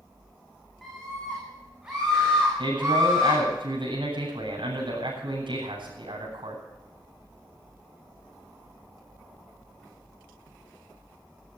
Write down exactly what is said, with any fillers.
They drove out through the inner gateway and under the echoing gatehouse at the outer court.